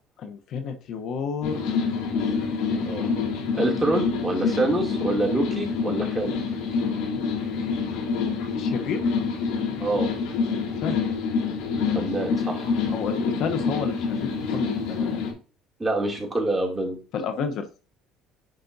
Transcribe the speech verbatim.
انفينيتي وور. الترون ولا ثانوس ولا لوكي ولا كان الشرير؟ اه ثانوس. فنان صح. هو ثانوس هو اللي الشرير في كل لا مش في كل الافنجرز. في الافنجرز